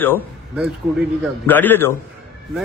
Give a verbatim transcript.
जाओ मैं स्कूटी नहीं चलती गाड़ी ले जाओ